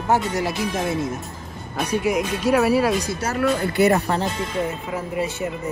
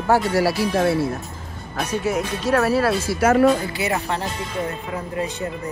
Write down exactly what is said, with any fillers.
Pac de la Quinta Avenida. Así que el que quiera venir a visitarlo, el que era fanático de Fran Drescher, de